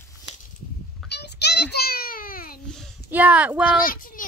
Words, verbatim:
I'm a skeleton! Yeah, well...